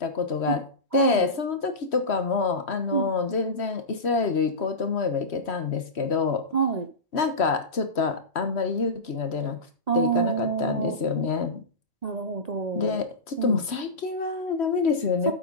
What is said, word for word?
たことがあって、その時とかも、あの、全然イスラエル行こうと思えば行けたんですけど、はい。なんかちょっとあんまり勇気が出なくって行かなかったんですよね。なるほど。で、ちょっともう最近はダメですよね。